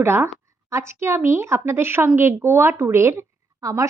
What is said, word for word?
বন্ধুরা, আজকে আমি আপনাদের সঙ্গে গোয়া ট্যুরের আমার